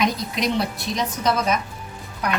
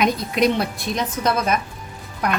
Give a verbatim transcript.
आणि इकडे मच्छीला सुद्धा बघा पाणी